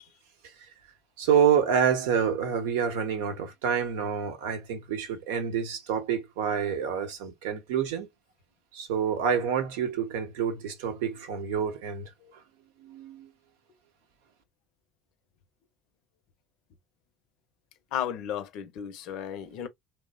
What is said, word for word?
So, as uh, uh, we are running out of time now, I think we should end this topic by uh, some conclusion. So, I want you to conclude this topic from your end. I would love to do so. And, you know,